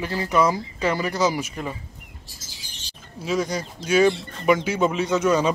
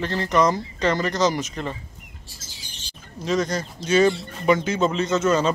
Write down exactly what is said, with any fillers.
लेकिन ये काम कैमरे के साथ मुश्किल है। ये देखें, ये बंटी बबली का जो है ना